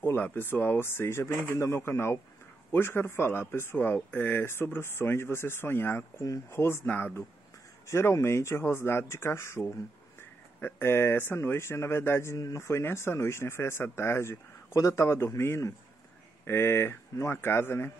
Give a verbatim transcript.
Olá pessoal, seja bem-vindo ao meu canal. Hoje eu quero falar, pessoal, é, sobre o sonho de você sonhar com rosnado. Geralmente é rosnado de cachorro. É, é, essa noite, né, na verdade não foi nem essa noite, né, foi essa tarde. Quando eu tava dormindo, é, numa casa, né,